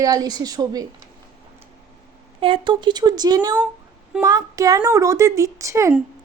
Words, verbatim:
বিড়াল এসে শোবে। এত কিছু জেনেও মা কেন রোদে দিচ্ছেন?